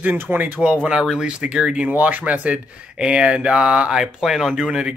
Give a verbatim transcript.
in twenty twelve when I released the Gary Dean wash method, and uh, I plan on doing it again.